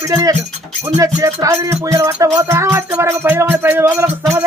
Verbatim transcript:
బిడ్డలు ఉన్న క్షేత్రాగిరి పూజలు పట్ట పోతాను వచ్చే వరకు పైన పది రోజులకు